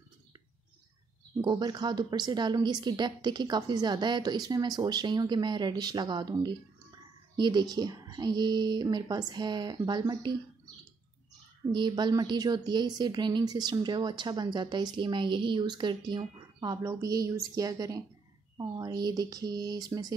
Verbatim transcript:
गोबर खाद ऊपर से डालूंगी। इसकी डेप्थ देखिए काफ़ी ज़्यादा है, तो इसमें मैं सोच रही हूँ कि मैं रेडिश लगा दूँगी। ये देखिए, ये मेरे पास है बल मट्टी। ये बल मट्टी जो होती है, इससे ड्रेनिंग सिस्टम जो है वो अच्छा बन जाता है, इसलिए मैं यही यूज़ करती हूँ। आप लोग भी ये यूज़ किया करें। और ये देखिए, इसमें से